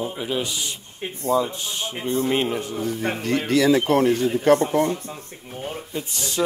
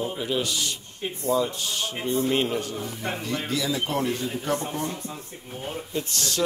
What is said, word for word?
Het is what do you mean? The, the, the ender cone, is it the copper cone? It's uh,